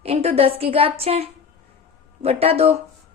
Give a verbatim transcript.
into दस की घात छः बटा दो